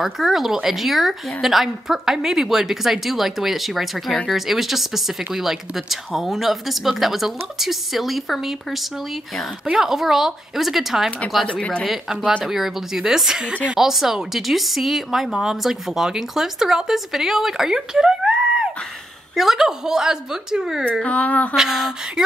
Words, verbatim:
darker, a little edgier, yeah. then I'm per I maybe would, because I do like the way that she writes her characters. Right. It was just specifically like the tone of this book mm-hmm. that was a little too silly for me personally. Yeah. But yeah, overall, it was a good time. I'm it glad that we read time. it. I'm me glad too. that we were able to do this. Me too. Also, did you see my mom's like vlogging clips throughout this video? Like, are you kidding me? You're like a whole ass booktuber. Uh-huh. You're